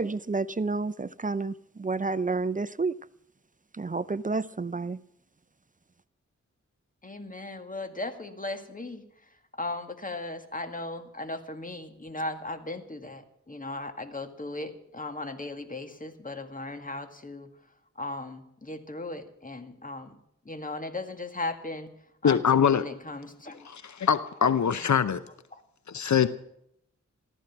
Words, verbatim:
Just let you know that's kind of what I learned this week. I hope it blessed somebody. Amen. Well, it definitely blessed me, um, because I know, I know for me, you know, I've, I've been through that. You know, I, I go through it um, on a daily basis, but I've learned how to um, get through it, and um, you know, and it doesn't just happen um, I wanna, when it comes to. I, I was trying to say.